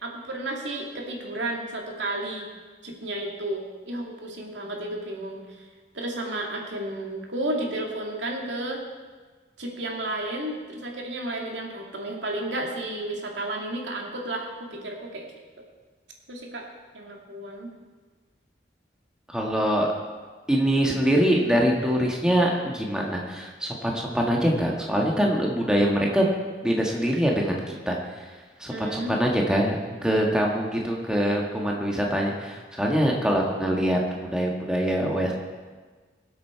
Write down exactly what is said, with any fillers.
Aku pernah sih ketiduran satu kali jeepnya itu, ya pusing banget itu, bingung. Terus sama agenku diteleponkan ke jeep yang lain, terus akhirnya yang lain yang datang. Ya paling enggak si wisatawan ini keangkut lah, pikirku kayak gitu. Terus sih Kak yang aku uang. Kalau ini sendiri dari turisnya gimana? Sopan-sopan aja nggak? Soalnya kan budaya mereka beda sendiri ya dengan kita. Sopan-sopan hmm. aja kan ke kamu gitu, ke pemandu wisatanya. Soalnya kalau ngelihat budaya-budaya West